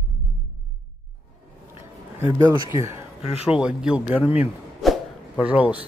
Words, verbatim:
Ребятушки, пришел отдел Garmin. Пожалуйста.